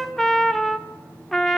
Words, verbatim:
(no speech)